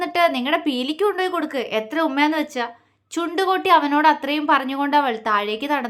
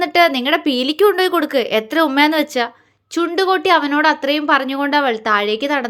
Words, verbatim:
എന്നിട്ട് നിങ്ങളുടെ പീലിക്ക് കൊണ്ടുപോയി കൊടുക്ക്, എത്ര ഉമ്മയെന്ന് വെച്ചാ. ചുണ്ടുകൊട്ടി അവനോട് അത്രയും പറഞ്ഞുകൊണ്ട് അവൾ താഴേക്ക് നടന്നു.